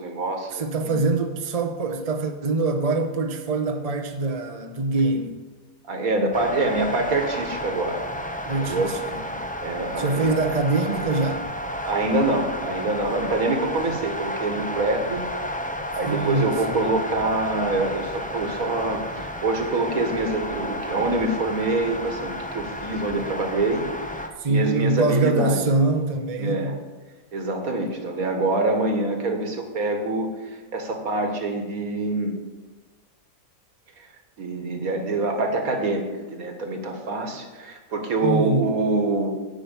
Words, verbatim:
negócio, Você né? está fazendo só, você está fazendo agora o portfólio da parte da, do game Ah, É, da parte, é, a minha parte artística agora. Entendeu? artística. É, Já fez da acadêmica já? ainda não, ainda não. Na acadêmica eu comecei, coloquei no rap, aí depois eu vou Isso. colocar. Eu só, eu só- hoje eu coloquei as minhas. Onde eu me formei, tipo assim, o que que eu fiz, onde eu trabalhei e as Sim, minhas habilidades. pós-graduação também. É, exatamente. Então, daí agora, amanhã, quero ver se eu pego essa parte aí de, de, de- de- de- a parte acadêmica, que daí também tá fácil, porque o, Sim. o-